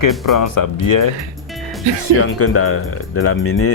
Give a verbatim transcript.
qu'elle prend sa bière. Je suis en train de, de la mener